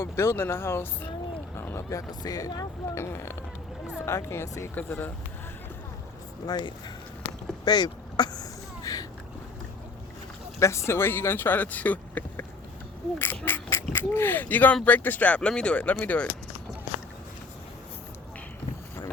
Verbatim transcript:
We're building a house. I don't know if y'all can see it. And I can't see it because of the light. Babe. That's the way you're going to try to do it. You're going to break the strap. Let me do it. Let me do it.